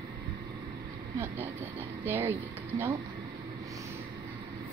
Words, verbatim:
No, that, that, that. There you go. No.